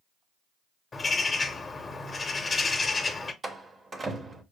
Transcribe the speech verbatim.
(no speech)